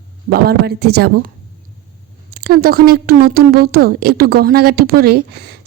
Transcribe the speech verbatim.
বাবার বাড়িতে যাব, কারণ তখন একটু নতুন বউ তো, একটু গহনাগাটি পরে